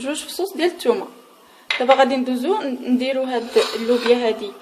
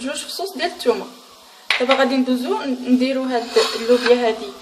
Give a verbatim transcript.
جوج فصوص ديال الثومه. دابا غادي ندوزو نديرو هاد اللوبيا هادي